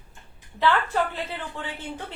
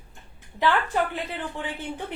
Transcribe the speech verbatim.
dark চকলেটের উপরে কিন্তু